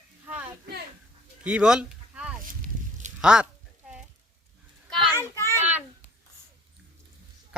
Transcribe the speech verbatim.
কি বল? হাত।